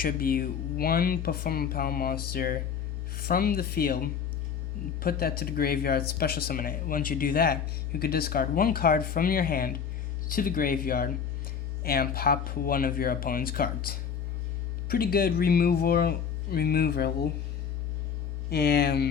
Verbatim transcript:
tribute one Performer Power Monster from the field, put that to the graveyard, special summon it. Once you do that, you could discard one card from your hand to the graveyard and pop one of your opponent's cards. Pretty good removal, removal, and